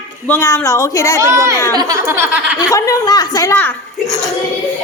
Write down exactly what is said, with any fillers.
บัวงามเหรอโอเคได้เป็นบัวงามอีกคนนึงล่ะใช่ล่ะ